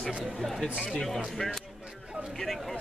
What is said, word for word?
It's Steve.